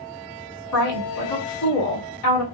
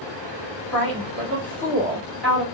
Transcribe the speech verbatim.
Right, like a fool, out of